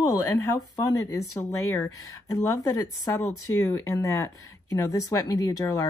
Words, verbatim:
cool and how fun it is to layer. I love that it's subtle too, in that, you know, this wet media Duralard